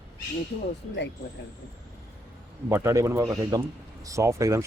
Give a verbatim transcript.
मीठू वस्तू जायचं बटाटे पण बघा एकदम सॉफ्ट एकदम